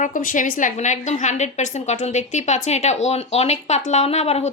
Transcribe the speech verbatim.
এরকম সেমিস লাগবে না, একদম হান্ড্রেড পার্সেন্ট কটন। দেখতেই পাচ্ছেন এটা অনেক পাতলাও না আবার